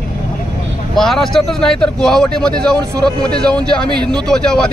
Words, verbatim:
महाराष्ट्रातच नाही तर गुवाहाटीमध्ये जाऊन, सुरतमध्ये जाऊन जे आम्ही हिंदुत्वाच्या वादी